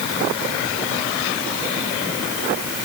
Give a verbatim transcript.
(no speech)